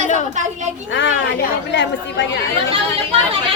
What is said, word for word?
Sama tahi lagi ni. Ah, lima belas mesti banyak.